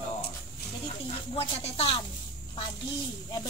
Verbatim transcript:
Oh. Jadi tinggi buat catetan padi.